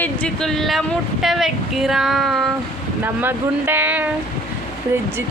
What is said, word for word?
ஃப்ரிட்ஜுக்குள்ள முட்டை வைக்கிறான் நம்ம குண்டை. ஃப்ரிட்ஜு